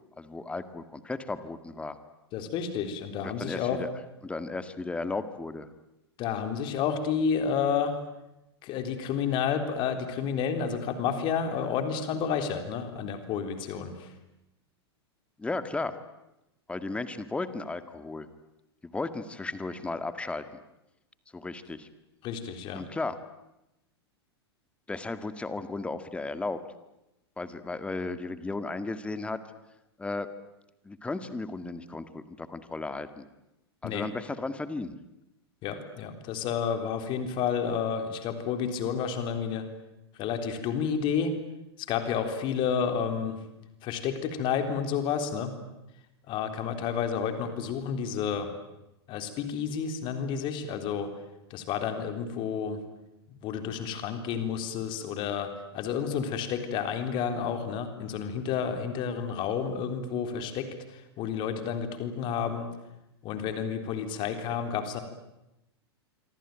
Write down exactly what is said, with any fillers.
also wo Alkohol komplett verboten war. Das ist richtig. Und da haben sich auch wieder, und dann erst wieder erlaubt wurde. Da haben sich auch die, äh, die, Kriminal, äh, die Kriminellen, also gerade Mafia, äh, ordentlich dran bereichert, ne, an der Prohibition. Ja, klar. Weil die Menschen wollten Alkohol. Die wollten zwischendurch mal abschalten. So richtig. Richtig, ja. Und klar. Deshalb wurde es ja auch im Grunde auch wieder erlaubt. Weil, sie, weil, weil die Regierung eingesehen hat, äh, die können es im Grunde nicht kontro- unter Kontrolle halten. Also nee. Dann besser dran verdienen. Ja, ja. Das äh, war auf jeden Fall, äh, ich glaube, Prohibition war schon irgendwie eine relativ dumme Idee. Es gab ja auch viele ähm, versteckte Kneipen und sowas, ne? Äh, kann man teilweise heute noch besuchen, diese äh, Speakeasies nannten die sich. Also das war dann irgendwo, wo du durch den Schrank gehen musstest oder, also irgend so ein versteckter Eingang auch, ne? In so einem hinter, hinteren Raum irgendwo versteckt, wo die Leute dann getrunken haben. Und wenn irgendwie Polizei kam, gab es dann